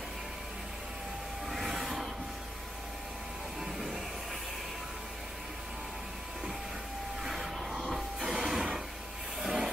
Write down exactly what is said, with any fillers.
(no speech)